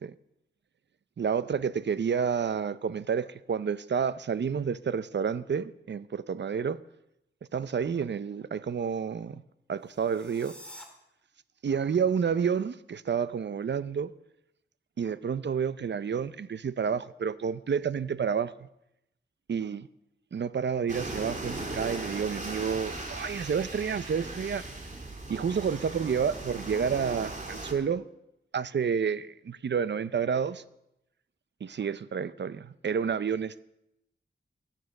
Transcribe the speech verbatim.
sí. La otra que te quería comentar es que cuando está, salimos de este restaurante en Puerto Madero, estamos ahí en el, hay como al costado del río, y había un avión que estaba como volando, y de pronto veo que el avión empieza a ir para abajo, pero completamente para abajo, y no paraba de ir hacia abajo, se cae, y le digo a mi amigo, oye, se va a estrellar, se va a estrellar. Y justo cuando está por, lleva- por llegar a- al suelo, hace un giro de noventa grados y sigue su trayectoria. Era un avión